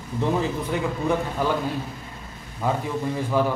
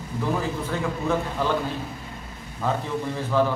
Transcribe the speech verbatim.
दोनों एक दूसरे के पूरक हैं, अलग नहीं। भारतीय उपनिवेशवाद